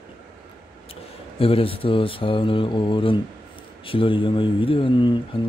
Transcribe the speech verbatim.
에베레스트 산을 오른 힐러리 영의 위대한 한